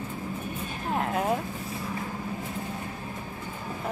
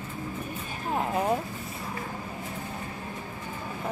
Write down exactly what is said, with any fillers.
have